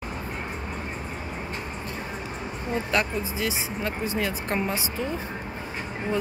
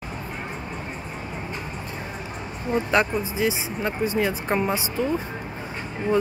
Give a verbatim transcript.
Вот так вот здесь на Кузнецком мосту.